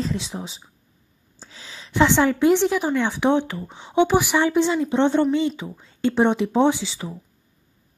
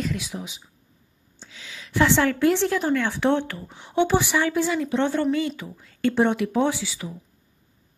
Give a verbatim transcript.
Χριστός. Θα σαλπίζει για τον εαυτό του, όπως σάλπιζαν οι πρόδρομοι του, οι προτυπώσεις του.